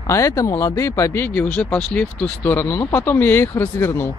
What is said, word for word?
А это молодые побеги уже пошли в ту сторону. Ну, потом я их разверну.